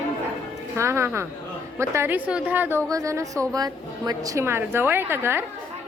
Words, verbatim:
हां हां हां. मग तरी सुद्धा दोघं जण सोबत मच्छी मार. जवळ आहे का घर?